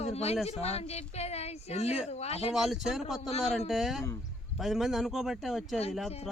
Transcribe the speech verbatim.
అసలు వాళ్ళు చేరుకొస్తున్నారంటే పది మంది అనుకోబట్టే వచ్చేది, లేకపోతే